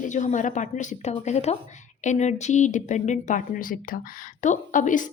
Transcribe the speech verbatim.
जो हमारा पार्टनरशिप था वो कैसा था, एनर्जी डिपेंडेंट पार्टनरशिप था। तो अब इस